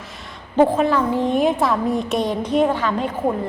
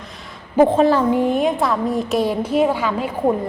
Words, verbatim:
บุคคลเหล่านี้จะมีเกณฑ์ที่จะทำให้คุณ